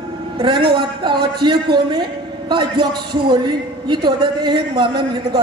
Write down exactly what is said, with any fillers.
Rengo hatta o chie kome ka jok suoli ito da de hek mama mi